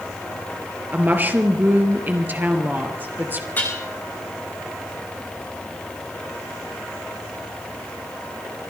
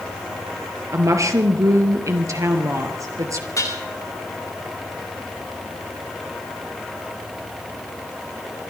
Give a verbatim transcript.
A mushroom grew in town lawns, but sp-